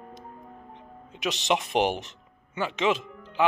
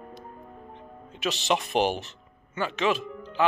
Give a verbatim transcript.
It just soft falls. Isn't that good?